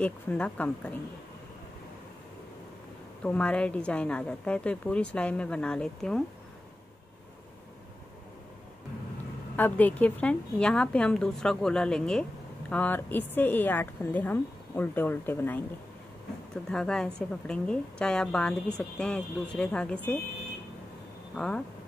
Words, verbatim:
एक फंदा कम करेंगे तो हमारा ये डिजाइन आ जाता है। तो ये पूरी सिलाई में बना लेती हूँ। अब देखिए फ्रेंड, यहाँ पे हम दूसरा गोला लेंगे और इससे ये आठ फंदे हम उल्टे उल्टे बनाएंगे। तो धागा ऐसे पकड़ेंगे, चाहे आप बांध भी सकते हैं एक दूसरे धागे से, और